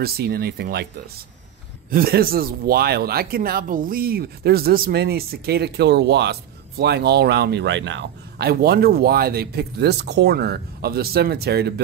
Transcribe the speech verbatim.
never seen anything like this. This is wild. I cannot believe there's this many cicada killer wasps flying all around me right now. I wonder why they picked this corner of the cemetery to build